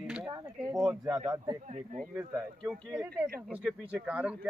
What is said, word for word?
बहुत ज्यादा देखने को मिलता है, क्योंकि उसके पीछे कारण क्या